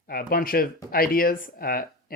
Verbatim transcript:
a bunch of ideas uh,